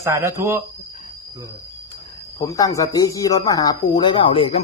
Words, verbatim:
สาธุผมตั้งสติขี่รถมาหาปูเลยไม่เอาเลข